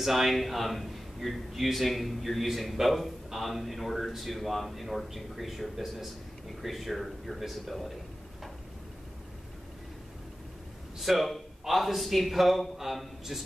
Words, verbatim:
design, um, you're using you're using both um, in order to um, in order to increase your business, increase your your visibility. So Office Depot, um, just